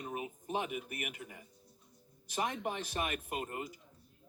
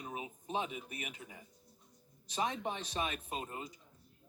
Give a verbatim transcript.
general flooded the internet. Side-by-side photos